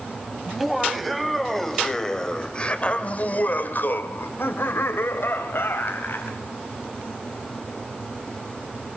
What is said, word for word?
Why, hello there, and welcome.